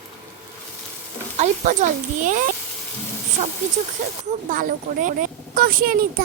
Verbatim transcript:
অল্প জল দিয়ে সবকিছু খুব ভালো করে কষিয়ে নিতে